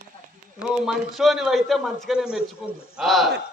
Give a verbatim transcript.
నువ్వు మంచోనివైతే మంచిగానే మెచ్చుకుంది